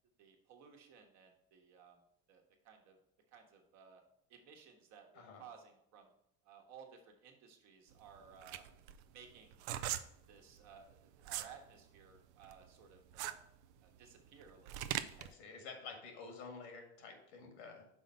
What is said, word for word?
the pollution and the, um, the, the kind of, the kinds of uh, emissions that we're uh-huh. causing from uh, all different industries are uh, making this, uh, our atmosphere uh, sort of uh, disappear a little bit. I see. Is that like the ozone layer type thing? The